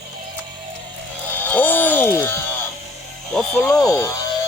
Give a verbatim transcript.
โอ้บัฟฟาโล